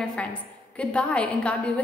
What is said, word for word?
Friends, goodbye and God be with you.